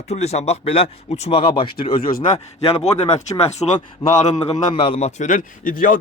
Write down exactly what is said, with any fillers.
Tullisən bax belə uçmağa başlayır öz-özünə. Yəni bu o deməkdir ki, məhsulun narınlığından məlumat verir. İdeal